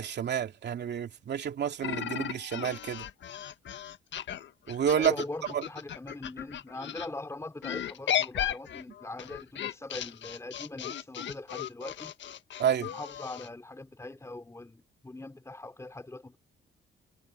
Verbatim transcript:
الشمال يعني ماشي في مصر من الجنوب للشمال كده. وبيقول لك ايوه وبرضه في حاجه كمان ان إحنا عندنا الاهرامات بتاعتنا برضه، والاهرامات العاديه اللي في السبع القديمه اللي لسه موجوده لحد دلوقتي، ايوه محافظه على الحاجات بتاعتها والبنيان بتاعها وكده لحد دلوقتي.